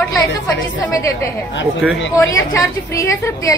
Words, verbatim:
Licence पच्चीस सौ में देते हैं। ओके। कोरियर चार्ज फ्री है, सिर्फ तेल